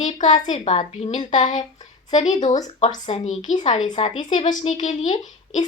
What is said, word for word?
देव का आशीर्वाद भी मिलता है। शनि दोष और शनि की साढ़े साती से बचने के लिए इस